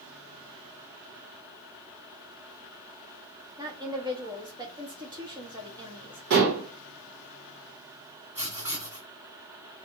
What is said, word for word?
Not individuals, but institutions are the enemies.